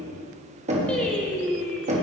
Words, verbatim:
(no speech)